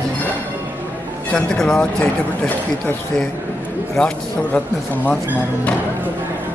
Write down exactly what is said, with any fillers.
चंद कला charitable trust की तरफ से राष्ट्र रत्न सम्मान समारोह में